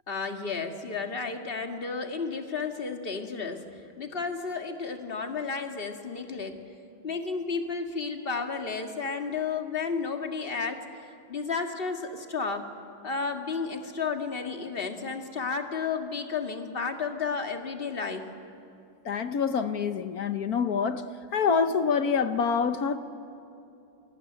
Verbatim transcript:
Uh, yes, you are right, and uh, indifference is dangerous because uh, it uh, normalizes neglect, making people feel powerless, and uh, when nobody acts, disasters stop uh, being extraordinary events and start uh, becoming part of the everyday life. That was amazing. And you know what? I also worry about how